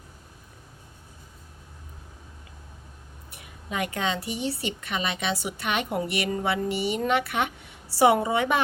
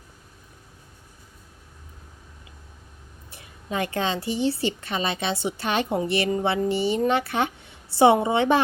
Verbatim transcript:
รายการที่ยี่สิบค่ะรายการสุดท้ายของเย็นวันนี้นะคะสองร้อยบาท